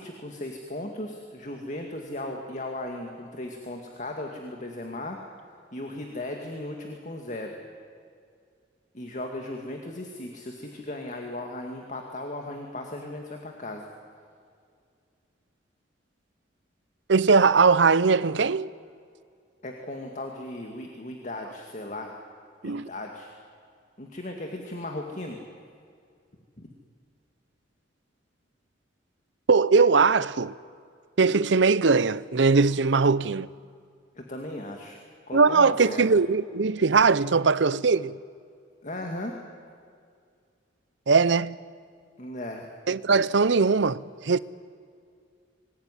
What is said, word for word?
com seis pontos, Juventus e Al-Ain com três pontos cada, o time do Benzema, e o Wydad em último com zero. E joga Juventus e City. Se o City ganhar e o Al-Ain empatar, o Al-Ain passa, a Juventus vai para casa. Esse Al-Ain é com quem? É com um tal de Wydad, sei lá. Wydad. Um time que é aquele time marroquino. Pô, eu acho que esse time aí ganha. Ganha desse time marroquino. Eu também acho. Como não, não, é que esse time o Ittihad, que é um patrocínio? Aham. Uhum. É, né? É. Não tem tradição nenhuma.